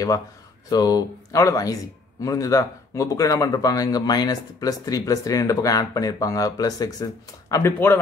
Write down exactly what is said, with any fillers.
ஓகேவா? ஸோ அவ்வளோதான், ஈஸி, முடிஞ்சுதா? உங்கள் புக்கில் என்ன பண்ணிருப்பாங்க, இங்கே minus plus three plus three ரெண்டு பக்கம் ஆட் பண்ணியிருப்பாங்க, ப்ளஸ் எக்ஸ் அப்படி போட